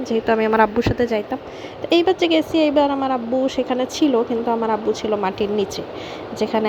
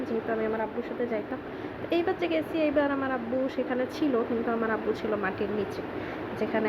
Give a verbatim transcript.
যেহেতু আমি আমার আব্বুর সাথে যাইতাম। তো এইবার যে গেছি এইবার আমার আব্বু সেখানে ছিল, কিন্তু আমার আব্বু ছিল মাটির নিচে, যেখানে